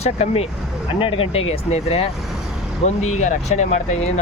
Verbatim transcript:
ವರ್ಷ ಕಮ್ಮಿ ಹನ್ನೆರಡು ಗಂಟೆಗೆ ಸ್ನೇಹಿತರೆ ಬಂದು ಈಗ ರಕ್ಷಣೆ ಮಾಡ್ತಾ ಇದ್ದೀನಿ.